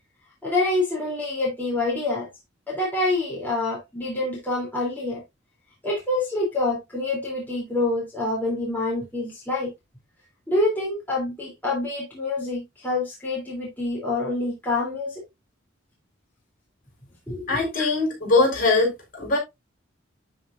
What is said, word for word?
Then I suddenly get new ideas that I uh, didn't come earlier. It feels like uh, creativity grows uh, when the mind feels light. Do you think upbeat, upbeat music helps creativity or only calm music? I think both help, but